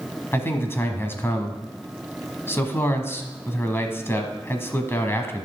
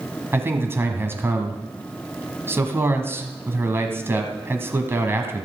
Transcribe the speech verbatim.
I think the time has come. So Florence, with her light step, had slipped out after